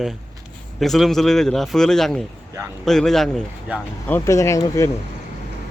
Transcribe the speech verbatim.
ยังสลืมสลืออยู่นะฟื้นหรือยังนี่ยังตื่นหรือยังนี่ยังเอามันเป็นยังไงเมื่อคืนนี่